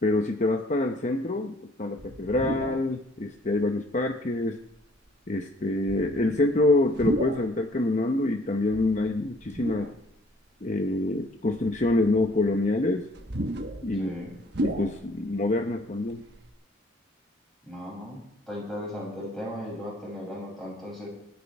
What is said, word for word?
Pero si te vas para el centro, está la catedral, este, hay varios parques. Este, el centro te lo puedes aventar caminando y también hay muchísimas eh, construcciones no coloniales y, sí. y pues modernas también. No, está interesante el tema y lo voy a tener anotado entonces